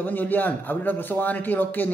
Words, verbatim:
menjulian, abdi na persoalan itu oke